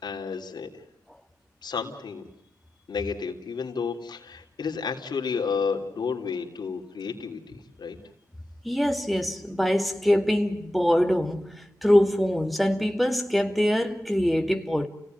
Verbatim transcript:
as a, something negative, even though it is actually a doorway to creativity, right? Yes, yes, by escaping boredom through phones, and people escape their creative bod-